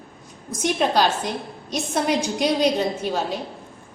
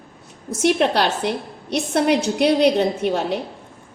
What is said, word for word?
उसी प्रकार से इस समय झुके हुए ग्रंथि वाले